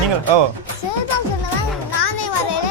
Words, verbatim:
நீங்கள் ஓ